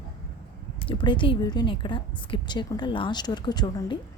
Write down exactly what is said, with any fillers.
ఇప్పుడైతే ఈ వీడియోని ఎక్కడ స్కిప్ చేయకుండా లాస్ట్ వరకు చూడండి.